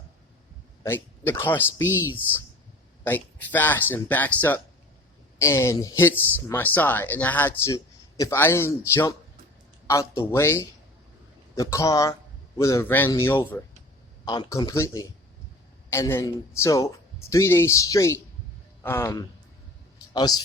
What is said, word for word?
like the car speeds like fast and backs up and hits my side, and I had to, if I didn't jump out the way, the car would have ran me over um completely. And then so three days straight um I was